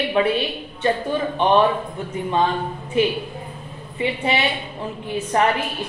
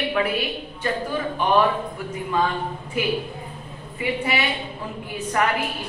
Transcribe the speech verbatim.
बड़े चतुर और बुद्धिमान थे। फिफ्थ है उनकी सारी